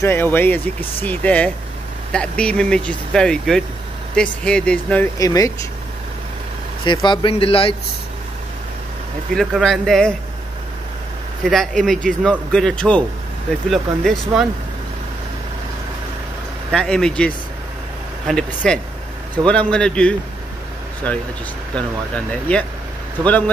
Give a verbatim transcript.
straight away. As you can see there, that beam image is very good. This here, there's no image. So if I bring the lights, if you look around there, so that image is not good at all. But if you look on this one, that image is one hundred percent. So what I'm going to do, sorry, I just don't know what I've done there. Yep. So what I'm going